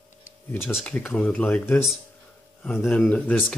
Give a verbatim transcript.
You just click on it like this, and then this